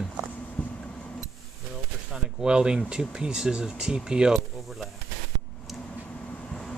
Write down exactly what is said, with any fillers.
We're ultrasonic welding two pieces of T P O overlap.